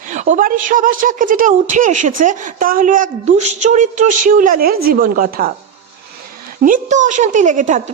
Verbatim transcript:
ও বাড়ির সবার সাক্ষে যেটা উঠে এসেছে তা হলো এক দুশ্চরিত্র শিউলালের জীবন কথা। নিত্য অশান্তি লেগে থাকতো